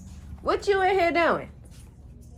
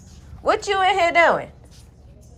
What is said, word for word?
What you in here doing?